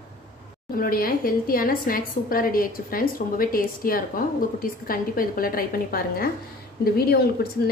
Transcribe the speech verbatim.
நம்மளுடைய ஹெல்த்தியான ஸ்நாக்ஸ் சூப்பராக ரெடி ஆயிடுச்சு ஃப்ரெண்ட்ஸ். ரொம்பவே டேஸ்டியாக இருக்கும். உங்கள் குட்டீஸ்க்கு கண்டிப்பாக இது போல் ட்ரை பண்ணி பாருங்கள். இந்த வீடியோ உங்களுக்கு பிடிச்சிருந்தா